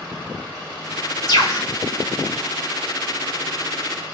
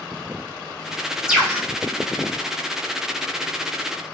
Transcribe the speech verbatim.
(no speech)